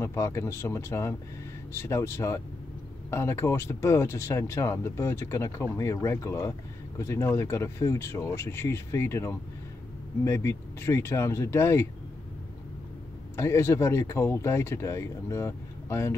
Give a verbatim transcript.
the park in the summertime, sit outside, and of course the birds at the same time, the birds are going to come here regular because they know they've got a food source, and she's feeding them maybe three times a day. And it is a very cold day today, and uh, I understand